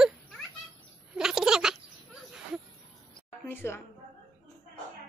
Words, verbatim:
Ini suang.